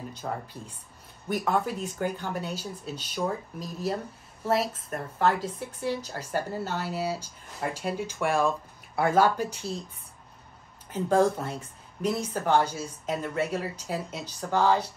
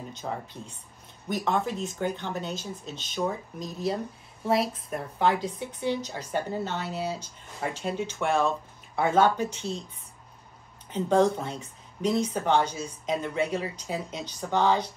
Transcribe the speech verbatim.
to our piece. We offer these great combinations in short, medium lengths. They're five to six inch, our seven and nine inch, our ten to twelve, our La Petites in both lengths, mini Sauvages, and the regular ten inch Sauvage.